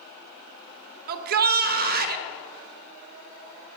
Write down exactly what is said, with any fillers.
Oh God!